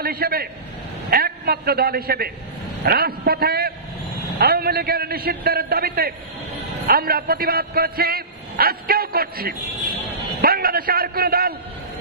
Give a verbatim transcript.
হিসেবে একমাত্র দল হিসেবে রাজপথে আওয়ামী লীগের নিষিদ্ধের দাবিতে আমরা প্রতিবাদ করেছি, আজকেও করছি। বাংলাদেশে আর কোন দল